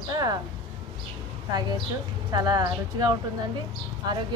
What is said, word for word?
తాగేచ్చు. చాలా రుచిగా ఉంటుందండి. ఆరోగ్య